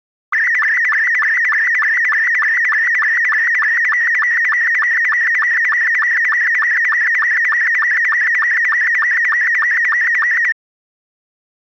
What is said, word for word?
(no speech)